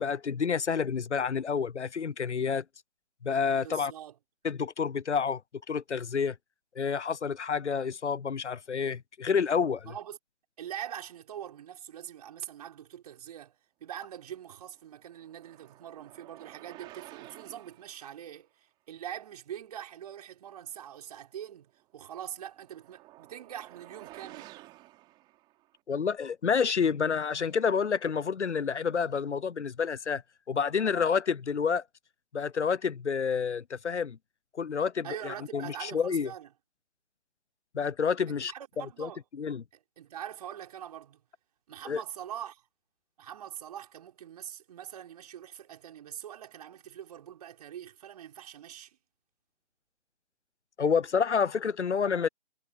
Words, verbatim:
بقت الدنيا سهلة بالنسبة لها عن الأول، بقى في إمكانيات، بقى طبعًا بالضبط. الدكتور بتاعه، دكتور التغذية، آآ حصلت حاجة، إصابة، مش عارفة إيه، غير ما الأول. هو بُص، اللاعب عشان يطوّر من نَفْسه لازم يبقى مثلًا معاك دكتور تغذية، بيبقى عندك gym خاص في المكان اللي النادي اللي أنت بتتمرّن فيه برضه الحاجات دي بتفرق، وفي نظام بتمشّي عليه. اللاعب مش بينجح اللي هو يروح يتمرّن ساعة أو ساعتين وخلاص، لأ، أنت بتم بتنجح من اليوم كامل. والله آآ ماشي، ما أنا عشان كده باقول لك المفروض إن اللعيبة بقى بقى الموضوع بالنسبة لها سهل، وبعدين أيوه، أيوه. الرواتب دلوقت بقت رواتب آه، أنت فاهم، كل رواتب أيوه، يعني الراتب بقت مش عالية خالص شوية، فعلًا. بقت رواتب أنت مش عارف بقت رواتب برضه تقِل. أنت عارف هاقول لك أنا برضه، آآ محمد صلاح محمد صلاح كان ممكن مس مثلًا يمشّي ويروح فرقة تانية، بس هو قال لك أنا عملت في ليفربول بقى تاريخ، فأنا ما ينفعش أمشّي. هو بصراحة فكرة إن هو لمّا